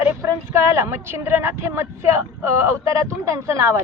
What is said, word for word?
Reference कळाला, मच्छिंद्रनाथ हे मत्स्य अवतारातून त्यांचं नाव आलं.